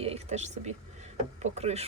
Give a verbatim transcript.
Ja ich też sobie pokryszę.